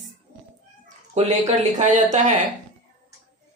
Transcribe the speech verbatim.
को लेकर लिखा जाता है